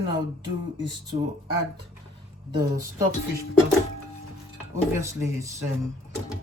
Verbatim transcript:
I'll do is to add the stockfish, because obviously it's um